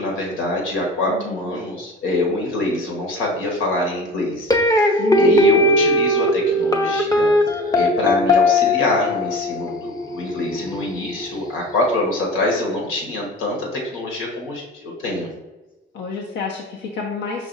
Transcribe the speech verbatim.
Na verdade, há quatro anos, eh, o inglês, eu não sabia falar em inglês. E eu utilizo a tecnologia, eh, para me auxiliar no ensino do do inglês. E no início, há quatro anos atrás, eu não tinha tanta tecnologia como hoje em dia eu tenho. Hoje você acha que fica mais